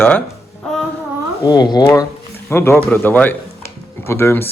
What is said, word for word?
Так? Ага. Ого. Ну добре, давай подивимося.